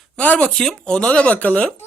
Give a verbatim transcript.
Ver bakayım. Ona da bakalım.